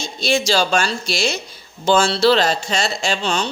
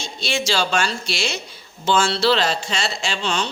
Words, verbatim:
এ জবানকে বন্ধ রাখার এবং